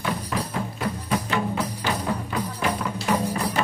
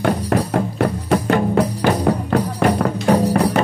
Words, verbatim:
(no speech)